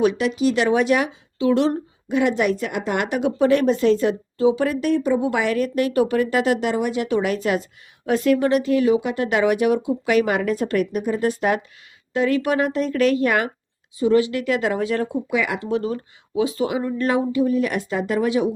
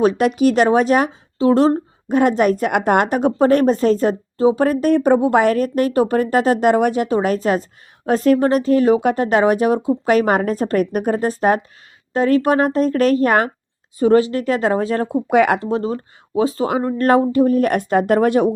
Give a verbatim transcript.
बोलतात की दरवाजा तोडून घरात जायचं. आता आता गप्प नाही बसायचं. जोपर्यंत हे प्रभू बाहेर येत नाही तोपर्यंत आता दरवाजा तोडायचाच असे म्हणत हे लोक आता दरवाजावर खूप काही मारण्याचा प्रयत्न करत असतात. तरी पण आता इकडे ह्या सूरजने त्या दरवाजाला खूप काही आतमधून वस्तू आणून लावून ठेवलेल्या असतात. दरवाजा